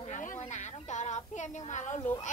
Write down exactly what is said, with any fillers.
Ngoài nạ nó chờ đọt thêm nhưng mà nó luộc